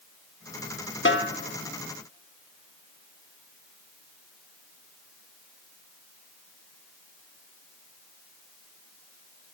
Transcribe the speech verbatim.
(no speech)